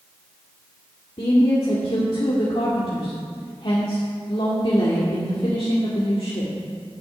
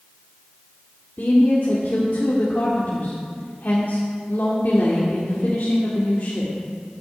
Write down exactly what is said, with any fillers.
The Indians had killed two of the carpenters, hence long delay in the finishing of the new ship.